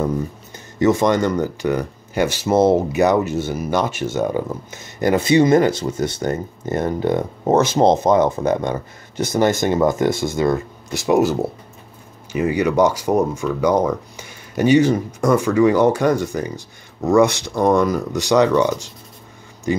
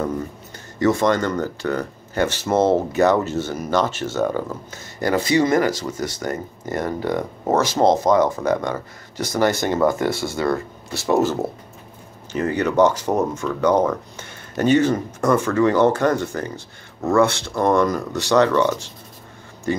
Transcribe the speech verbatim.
Um, you'll find them that uh, have small gouges and notches out of them. And a few minutes with this thing, and uh, or a small file for that matter. Just the nice thing about this is they're disposable. You know, you get a box full of them for a dollar, and use them uh, for doing all kinds of things. Rust on the side rods.